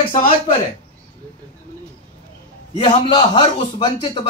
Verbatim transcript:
समाज पर है। ये हमला हर उस वंचित